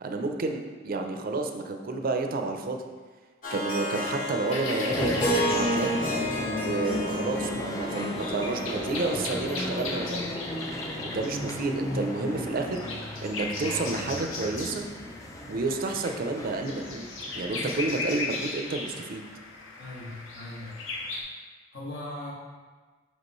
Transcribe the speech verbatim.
أنا ممكن يعني خلاص ما كان كله بقى يتعب على الفاضي، كانوا كان حتى العُلما يقعدوا يعملوا محاضرات وخلاص ما ما طلعناش بنتيجة بس أدينا اشتغلنا مش مهم. ده مش مفيد، أنت المهم في الآخر إنك توصل لحاجة كويسة ويُستحسن كمان بأقل مجهود، يعني أنت كل ما تقلل مجهود أنت المستفيد. أيوه، أيوه. هو